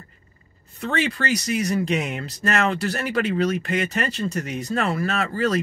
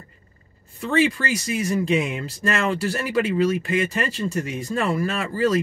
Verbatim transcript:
Three preseason games. Now, does anybody really pay attention to these? No, not really.